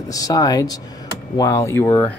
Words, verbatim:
the sides while you're